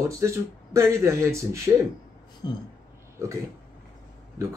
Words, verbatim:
They should bury their heads in shame. Hmm. Okay. Look,